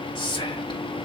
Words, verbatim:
Sad.